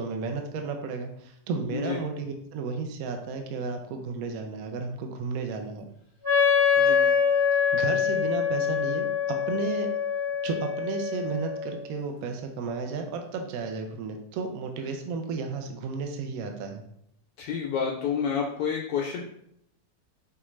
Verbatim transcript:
हमें मेहनत करना पड़ेगा। तो मेरा जी। मोटिवेशन वहीं से आता है कि अगर आपको घूमने जाना है अगर हमको घूमने जाना है जी। घर से बिना पैसा लिए अपने जो अपने से मेहनत करके वो पैसा कमाया जाए और तब जाया जाए घूमने। तो मोटिवेशन हमको यहाँ से घूमने से ही आता है। ठीक बात, तो मैं आपको एक क्वेश्चन